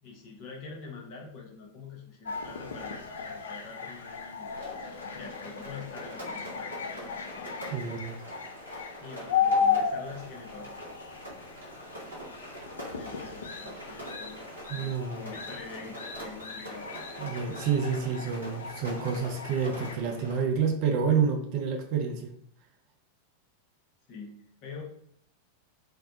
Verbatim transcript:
Y si tú la quieres demandar, pues no es como que suficiente plata para, para pagar a tribunales como de acuerdo con el estado de la persona. Mm. Y esa es la siguiente cosa. Sí, sí, sí, son, son cosas que, que, que lástima vivirlas, pero bueno, uno tiene la experiencia. Sí, pero